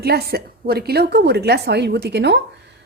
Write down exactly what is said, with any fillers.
Class ஒரு கிலோவுக்கு ஒரு கிளாஸ் ஆயில் ஊற்றிக்கணும்.